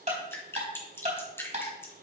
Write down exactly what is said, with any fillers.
(no speech)